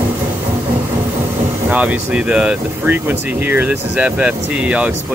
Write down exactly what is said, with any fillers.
Obviously the, the frequency here, this is F F T, I'll explain